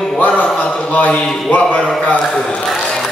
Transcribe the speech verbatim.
warahmatullahi wabarakatuh.